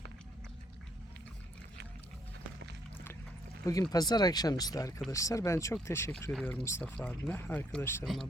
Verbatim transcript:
Bugün pazar akşamüstü arkadaşlar. Ben çok teşekkür ediyorum Mustafa abime, arkadaşlarıma.